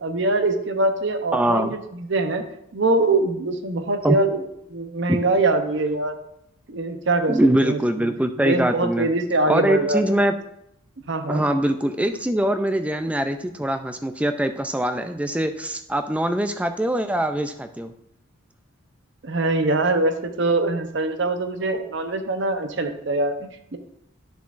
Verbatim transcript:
अब यार इसके बाद से ऑनलाइन जो हाँ चीजें हैं वो उसमें बहुत अब यार महंगाई आ गई है यार। ये क्या कर सकते हैं बिल्कुल उसमें। बिल्कुल सही देश कहा बहुत तुमने। तेजी से आगे और बढ़ एक रहा चीज है। मैं हाँ हाँ हाँ बिल्कुल, एक चीज और मेरे जहन में आ रही थी, थोड़ा हंसमुखिया टाइप का सवाल है। जैसे आप नॉन वेज खाते हो या वेज खाते हो? हाँ यार वैसे तो सच बताऊं तो मुझे नॉनवेज खाना अच्छा लगता है यार।